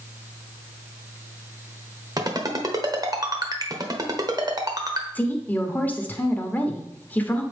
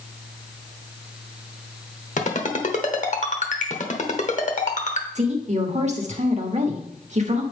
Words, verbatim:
See, your horse is tired already. He frothed.